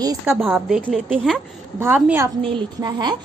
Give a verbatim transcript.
इसका भाव देख लेते हैं। भाव में आपने लिखना है